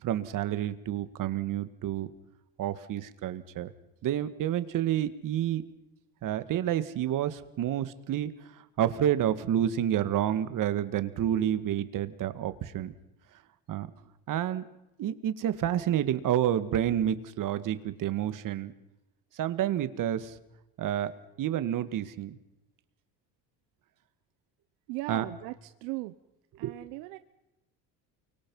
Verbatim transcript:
from salary to commute to office culture. They eventually he uh, realized he was mostly afraid of losing a wrong rather than truly weighted the option. Uh, and i- it's a fascinating how our brain mix logic with emotion, sometimes with us uh, even noticing. Yeah, Uh, that's true. And even I